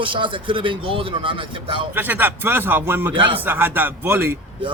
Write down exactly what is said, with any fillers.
shots that could have been golden, Onana kept out. Especially that first half when McAllister yeah. had that volley. Yeah.